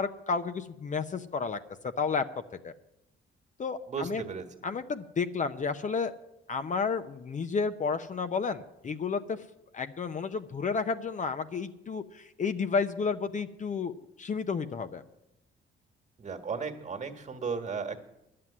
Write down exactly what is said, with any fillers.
কাউকে কিছু মেসেজ করা লাগতেছে, তাও ল্যাপটপ থেকে। তো আমি আমি একটা দেখলাম যে আসলে আমার নিজের পড়াশোনা বলেন এগুলোতে একদম মনোযোগ ধরে রাখার জন্য আমাকে একটু এই ডিভাইসগুলোর প্রতি একটু সীমিত হইতে হবে। যাক, অনেক অনেক সুন্দর